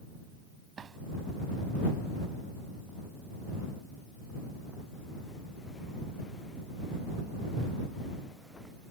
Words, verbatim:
(no speech)